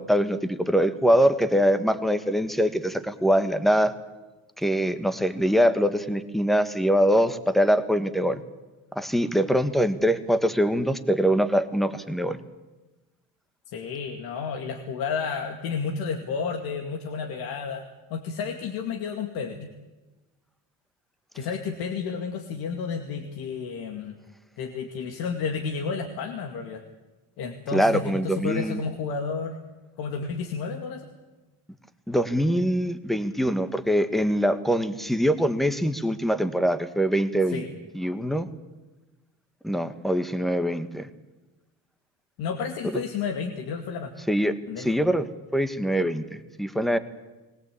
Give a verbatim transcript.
tal vez lo típico, pero el jugador que te marca una diferencia y que te saca jugadas de la nada, que, no sé, le llega la pelota en la esquina, se lleva dos, patea al arco y mete gol. Así, de pronto, en tres cuatro segundos, te creó una, oca- una ocasión de gol. Sí, no, y la jugada tiene mucho desborde, mucha buena pegada. Aunque sabes que yo me quedo con Pedri. Que sabes que Pedri yo lo vengo siguiendo desde que desde que lo hicieron, desde que llegó de Las Palmas en realidad. Claro, Entonces he como el visto su progreso como dos mil, jugador, como en dos mil diecinueve, ¿no? dos mil veintiuno, porque en la, coincidió con Messi en su última temporada, que fue Sí. dos mil veintiuno, no, o diecinueve veinte. No, parece que fue diecinueve veinte, creo que fue la Sí, yo- sí, yo pandemia. creo que fue diecinueve veinte. Sí, fue en la